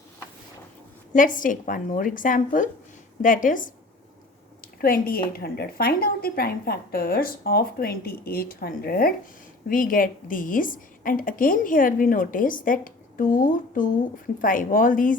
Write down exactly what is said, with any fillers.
Let's take one more example, that is twenty-eight hundred. Find out the prime factors of twenty-eight hundred. We get these, and again here we notice that two, two, five, all these